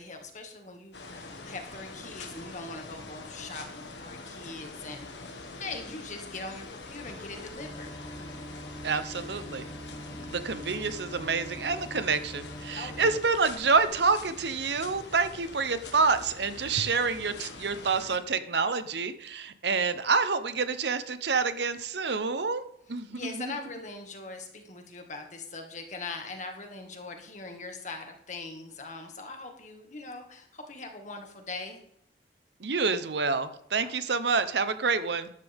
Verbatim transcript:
help, especially when you have three kids and you don't want to go go shopping with three kids. And hey, you just get on your computer and get it delivered. Absolutely. The convenience is amazing, and the connection. It's been a joy talking to you. Thank you for your thoughts and just sharing your your thoughts on technology. And I hope we get a chance to chat again soon. Yes, and I really enjoyed speaking with you about this subject, and I and I really enjoyed hearing your side of things. Um, so I hope you you know hope you have a wonderful day. You as well. Thank you so much. Have a great one.